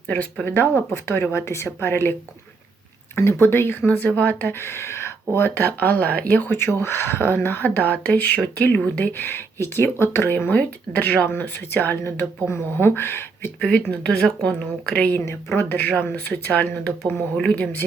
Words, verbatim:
розповідала, повторюватися перелік не буду їх називати. От, але я хочу нагадати, що ті люди, які отримують державну соціальну допомогу, відповідно до закону України про державну соціальну допомогу людям з